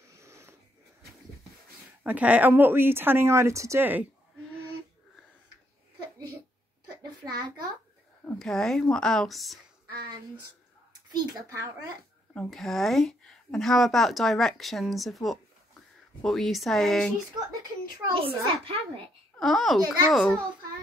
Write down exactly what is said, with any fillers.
Okay, and what were you telling Isla to do? Mm, put, the, put the flag up. Okay, what else? And feed the parrot. Okay, and how about directions of what what were you saying? Um, she's got the controller. This is a parrot. Oh, yeah, cool. That's all